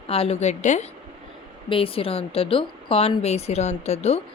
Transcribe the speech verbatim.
ಆಲೂಗಡ್ಡೆ ಬೇಯಿಸಿರೋ ಅಂಥದ್ದು, ಕಾರ್ನ್ ಬೇಯಿಸಿರೋ ಅಂಥದ್ದು,